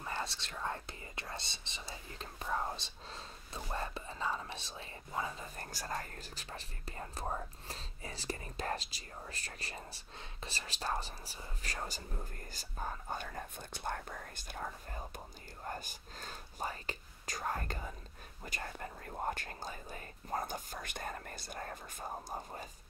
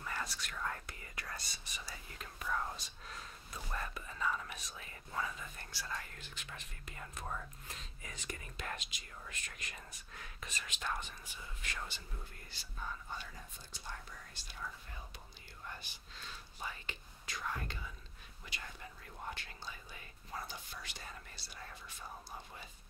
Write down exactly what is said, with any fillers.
masks your I P address so that you can browse the web anonymously. One of the things that I use ExpressVPN for is getting past geo restrictions, because there's thousands of shows and movies on other Netflix libraries that aren't available in the U S, like Trigun, which I've been rewatching lately. One of the first animes that I ever fell in love with